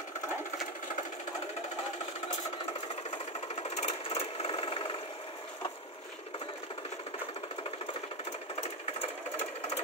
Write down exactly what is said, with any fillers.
(no speech)